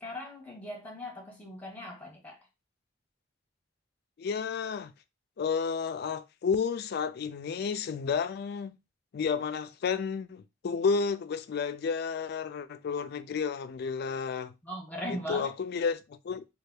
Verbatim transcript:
Sekarang kegiatannya atau kesibukannya apa nih, Kak? Iya, eh, aku saat ini sedang diamanahkan tugas tugas belajar ke luar negeri, alhamdulillah. Oh, keren Itu banget. aku biasa aku